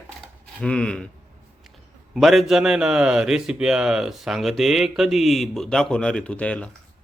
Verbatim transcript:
हम्म. बरेच जण आहे ना रेसिपी सांगते, कधी दाखवणार आहे तू त्याला?